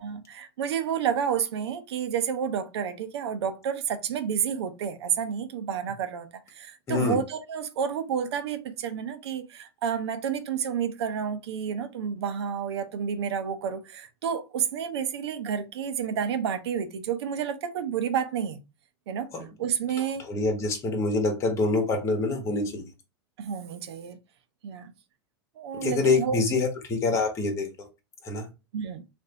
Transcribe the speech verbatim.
हाँ, मुझे वो लगा उसमें कि जैसे वो डॉक्टर है, ठीक है? और डॉक्टर सच में बिज़ी होते हैं, ऐसा नहीं है कि वो बहाना कर रहा होता है। तो वो हुँ, तो नहीं उस और वो बोलता भी है पिक्चर में ना कि अ, मैं तो नहीं तुमसे उम्मीद कर रहा हूँ कि यू नो तुम वहाँ आओ या तुम भी मेरा वो करो। तो उसने बेसिकली घर की ज़िम्मेदारियाँ बाँटी हुई थी, जो कि मुझे लगता है कोई बुरी बात नहीं है, यू नो? और उसमें थोड़ी एडजस्टमेंट मुझे लगता है दोनों पार्टनर में ना होनी चाहिए, होनी चाहिए, या ओ कि अगर लेकिन एक वो बिज़ी है तो ठीक है यार आप ये देख लो, है ना? हुँ।